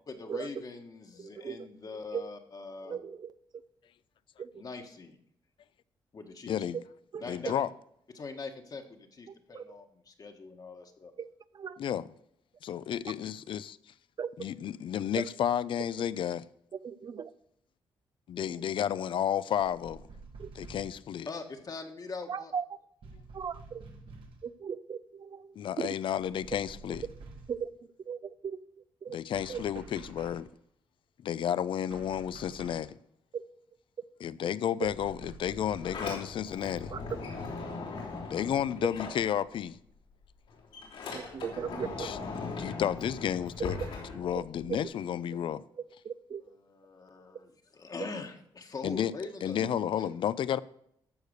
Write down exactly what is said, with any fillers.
put the Ravens in the uh, ninth seed with the Chiefs. Yeah, they they ninth, dropped between ninth and tenth with the Chiefs, depending on schedule and all that stuff. Yeah, so it, it, it's it's you, them next five games they got. They they got to win all five of them. They can't split. Uh, it's time to meet out. Uh. No, hey, no, they can't split. They can't split with Pittsburgh. They got to win the one with Cincinnati. If they go back over, if they go, they going to Cincinnati. They going to W K R P. You thought this game was too rough. The next one's gonna be rough. And then, and then, hold on, hold on. Don't they got?